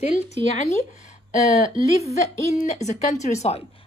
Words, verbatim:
تلت يعني uh, live in the countryside.